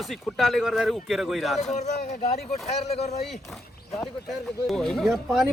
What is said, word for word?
C खुट्टाले गर्दा उकेर गइरहेछ गाडीको टायरले गर्दा यी गाडीको टायरले गयो हैन यहाँ पानी